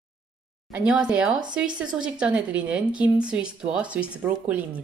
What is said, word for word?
안녕하세요. 스위스 소식 전해드리는 김 스위스투어 스위스 브로콜리입니다.